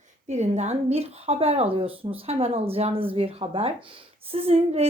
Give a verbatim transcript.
Birinden bir haber alıyorsunuz. Hemen alacağınız bir haber. Sizin